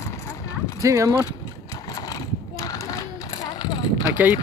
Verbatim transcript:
¿Acá? Sí, mi amor. Y aquí hay un charco. Aquí hay